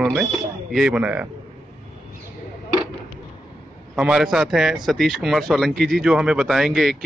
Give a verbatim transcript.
उन्होंने यही बनाया। हमारे साथ हैं सतीश कुमार सोलंकी जी, जो हमें बताएंगे कि